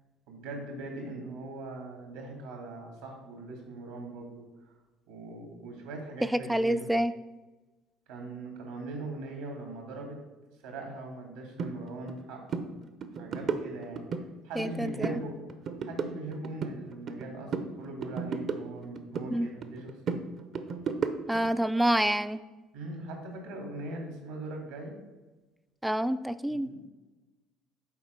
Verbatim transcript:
وبجد بادئ ان هو ضحك على صاحبه اللي اسمه مروان بابلو و... وشوية حاجات ضحك عليه كرياتيف برضه. إزاي؟ كان كانوا عاملين أغنية ولما ضربت سرقها وما اداش لمروان حقه، حاجات كده يعني. إيه محدش ده ده بيحبه، محدش بيحبه من المجال أصلا، كله بيقول عليه إن هو هو إمم. كده دي شخصيته. آه، طماع يعني. مم، حتى فاكرة الأغنية اللي اسمها دورك جاي؟ آه، أكيد.